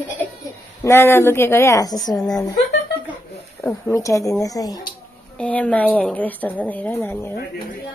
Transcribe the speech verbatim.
नाना लुकेको रे हाँसो नाना मिठाई दिँदैछ है ए माया भनेको यस्तो हुन्छ नि हेर नानीहरू